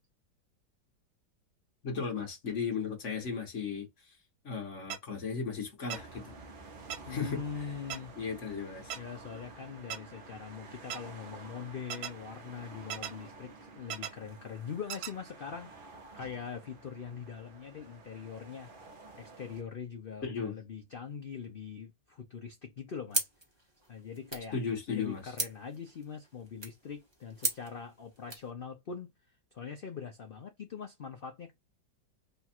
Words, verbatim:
Betul Mas. Jadi menurut saya sih masih eh, kalau saya sih masih suka lah gitu. Hmm. Gitu aja Mas. Ya soalnya kan dari secara mau kita kalau ngomong mode, warna di mobil listrik lebih keren-keren juga nggak sih Mas sekarang? Kayak fitur yang di dalamnya deh, interiornya, eksteriornya juga udah Setuju. lebih canggih, lebih futuristik gitu loh Mas. Nah, jadi kayak Setuju, setuju lebih Mas. keren aja sih Mas mobil listrik, dan secara operasional pun soalnya saya berasa banget gitu Mas manfaatnya.